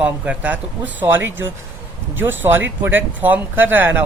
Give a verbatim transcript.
form करता है, तो उस सॉलिड जो जो सॉलिड प्रोडक्ट फॉर्म कर रहा है ना